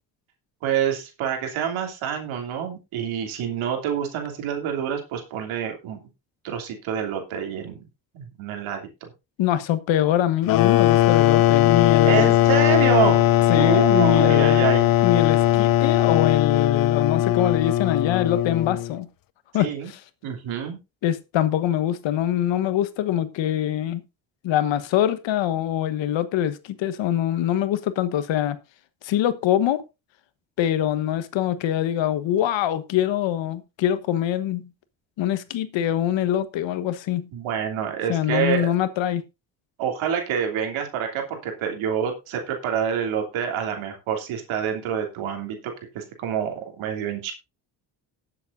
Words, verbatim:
Pues, para que sea más sano, ¿no? Y si no te gustan así las verduras, pues ponle un trocito de elote ahí en en un heladito. No, eso peor, a mí a mí no me gusta el elote, ni ¿En el serio? sí, ni Ay, ay, el ay. ni el esquite o el o no sé cómo le dicen allá, elote en vaso. Sí, ujú. Es tampoco me gusta, no no me gusta como que la mazorca o el elote, el esquite, eso no no me gusta tanto, o sea, sí lo como, pero no es como que yo diga: "Guau, quiero quiero comer un esquite o un elote", o algo así. Bueno, O es sea, no me que no me atrae. ojalá que vengas para acá porque te yo sé preparar el elote, a la mejor sí está dentro de tu ámbito, que que esté como medio enchi